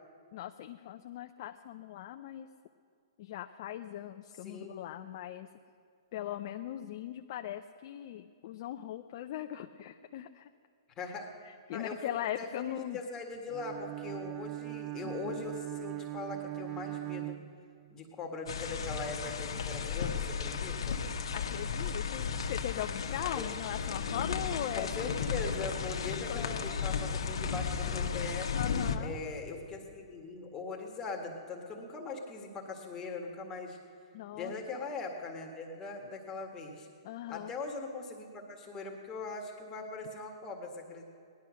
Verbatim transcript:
Nossa infância nós passamos lá, mas já faz anos que eu Sim. moro lá, mas pelo menos os índios parece que usam roupas agora. E ah, naquela eu época eu não... de ter saído de lá, porque hoje eu, hoje eu, se eu te falar que eu tenho mais medo de cobra do que daquela época que a gente era criança, você acredita? Acredito. Você teve algum trauma em relação à cobra? Ou é? Com certeza, desde aquela vez que ela passou por debaixo do meu pé, uhum. é, eu fiquei assim, horrorizada, tanto que eu nunca mais quis ir pra cachoeira, nunca mais... Nossa. Desde aquela época, né? Desde a, daquela vez. Uhum. Até hoje eu não consigo ir pra cachoeira porque eu acho que vai aparecer uma cobra, você acredita?